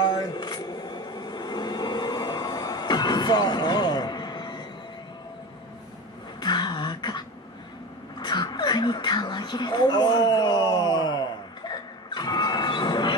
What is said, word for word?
バカ、とっくにたま切れた。